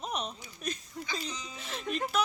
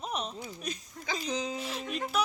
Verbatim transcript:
어. 있다.